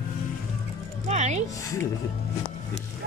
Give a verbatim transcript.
Nice.